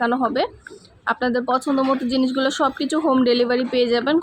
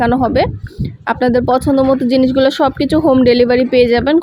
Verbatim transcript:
দেখানো হবে। আপনাদের পছন্দ মতো জিনিসগুলো সব কিছু হোম ডেলিভারি পেয়ে যাবেন।